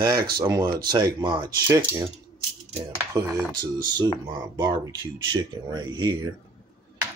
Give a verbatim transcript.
Next, I'm going to take my chicken and put it into the soup, my barbecue chicken right here.